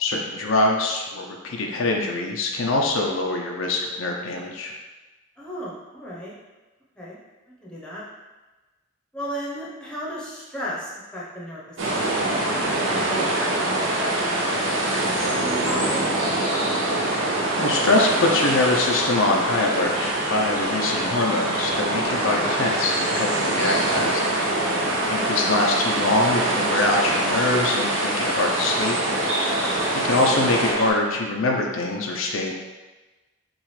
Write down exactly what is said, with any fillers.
Certain drugs or repeated head injuries can also lower your risk of nerve damage. Well, stress puts your nervous system on high alert by releasing hormones that make your body tense and help you react fast. If this lasts too long, it can wear out your nerves and make it hard to sleep. It can also make it harder to remember things or stay